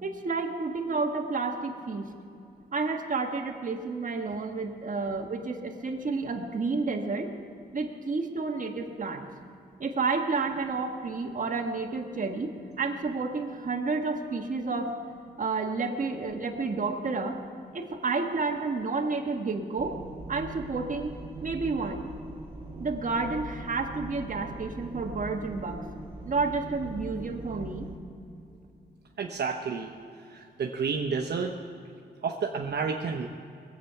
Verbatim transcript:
It's like putting out a plastic feast. I have started replacing my lawn with, uh, which is essentially a green desert, with keystone native plants. If I plant an oak tree or a native cherry, I'm supporting hundreds of species of uh, Lepi- uh, Lepidoptera. If I plant a non-native ginkgo, I'm supporting maybe one. The garden has to be a gas station for birds and bugs, not just a museum for me. Exactly. The green desert of the American